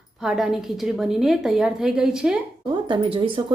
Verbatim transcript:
ફાડાની ખીચડી બનીને તૈયાર થઈ ગઈ છે. તો તમે જોઈ શકો